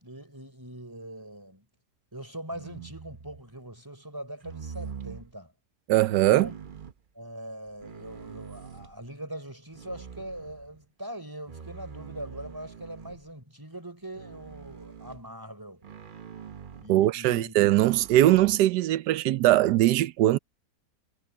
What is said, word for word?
E, e- e eu sou mais antigo um pouco que você, eu sou da década de setenta. Aham. É, eu- eu- a, a Liga da Justiça, eu acho que é, é- tá aí, eu fiquei na dúvida agora, mas eu acho que ela é mais antiga do que o- a Marvel. E, Poxa vida, eu não, eu não sei dizer para ti da- desde quando.